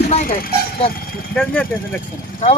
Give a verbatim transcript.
नाही काय लढण्यात त्याचं लक्ष नाही.